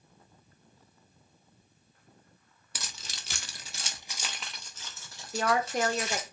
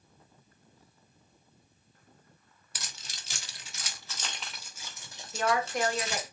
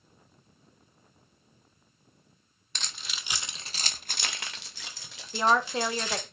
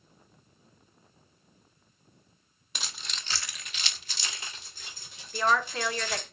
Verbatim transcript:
The art failure that